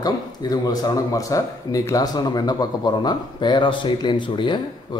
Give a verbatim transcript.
வணக்கம், இது உங்கள் சரவணகுமார் சார். இன்னைக்கு கிளாஸில் நம்ம என்ன பார்க்க போகிறோம்னா, பேர் ஆஃப் ஸ்ட்ரெயிட் லைன்ஸ் உடைய